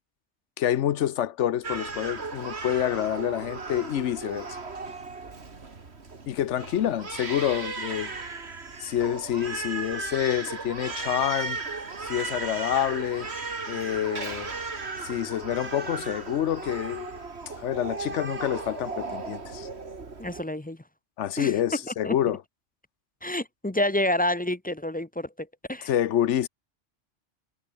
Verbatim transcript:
que hay muchos factores por los cuales uno puede agradarle a la gente y viceversa. Y que tranquila, seguro, eh, si, es, si, si, es, eh, si tiene charm, si es agradable, eh, si se esmera un poco, seguro que, a ver, a las chicas nunca les faltan pretendientes. Eso le dije yo. Así es, seguro. Ya llegará alguien que no le importe. Segurísimo.